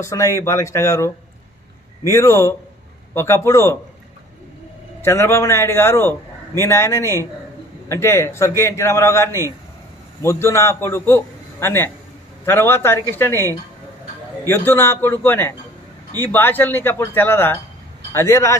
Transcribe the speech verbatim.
వస్తున్నాయి బాలకృష్ణ గారు. మీరు ఒకప్పుడు చంద్రబాబు నాయుడు గారు మీ నాయనని అంటే స్వర్గీయ ఎన్టీ రామారావు గారిని ముద్దు నా కొడుకు అనే, తర్వాత హరికృష్ణని ఎద్దు నా కొడుకు అనే. ఈ భాషలు నీకు అప్పుడు తెలదా? అదే రాజ